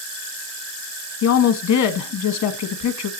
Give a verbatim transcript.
He almost did, just after the picture.